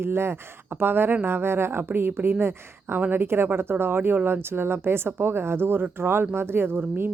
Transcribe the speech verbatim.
இல்லை அப்பா வேற நான் வேற அப்படி இப்படின்னு அவன் நடிக்கிற படத்தோட ஆடியோ லான்ச்லலாம் பேச போக அது ஒரு ட்ரால் மாதிரி, அது ஒரு மீம்